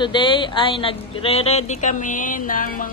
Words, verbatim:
Today ay nagre-ready kami ng mga